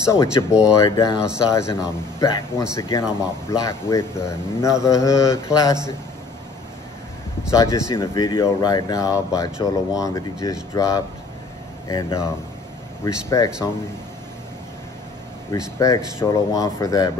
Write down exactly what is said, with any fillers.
So it's your boy Downsizing. I'm back once again on my block with another hood classic. So I just seen a video right now by Cholo Wong that he just dropped, and um, respects, homie. Respects Cholo Wong for that.